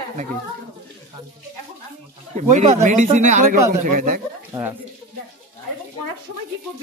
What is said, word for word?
নাকি মেডিসিনে আরেক রকম শেখায় দেখ।